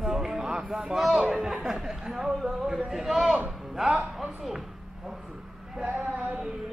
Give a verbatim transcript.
Ah, fuck. No, no, no. Ja?